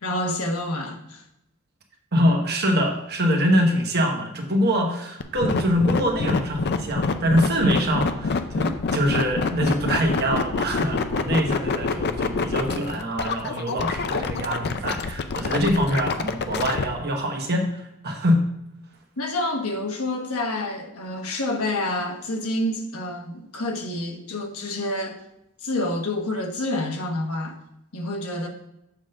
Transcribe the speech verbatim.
然后写论文。哦，是的，是的，真的挺像的，只不过更就是工作内容上很像，但是氛围上就就是那就不太一样了。那些的就就比较卷啊，然后有老师给给压力在，我觉得这方面可能国外要要好一些。那像比如说在呃设备啊、资金、呃课题，就这些自由度或者资源上的话，你会觉得